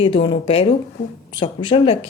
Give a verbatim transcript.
ये दोनों पैरों को सकुशल रखें।